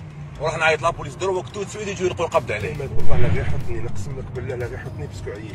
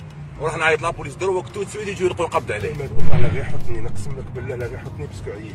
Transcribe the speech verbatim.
وراح نعيط لابوليس دروك تو تسعود يجيو يلقوا القبض عليه. والله لا غير حطني نقسم لك بالله لا غير حطني باسكو عييت.